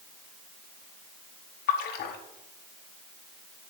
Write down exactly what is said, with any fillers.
(no speech)